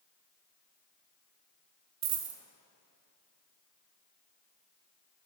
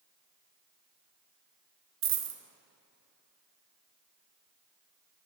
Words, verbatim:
(no speech)